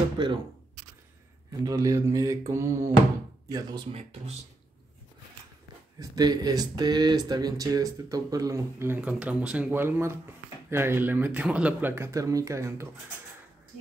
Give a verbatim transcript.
pero en realidad mide como ya dos metros. Este, este está bien chido, este topper lo, lo encontramos en Walmart y ahí le metimos la placa térmica adentro.